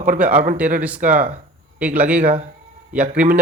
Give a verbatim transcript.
पर भी urban terrorist का टैग लगेगा या क्रिमिनल